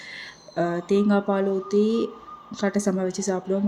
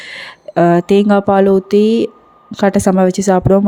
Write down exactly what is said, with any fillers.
தேங்காய் பால் ஊற்றி கட்டை சம்பா வச்சு சாப்பிடுவோம்.